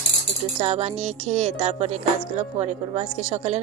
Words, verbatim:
একটু চা বানিয়ে খেয়ে তারপরে কাজগুলো পরে করবো। আজকে সকালে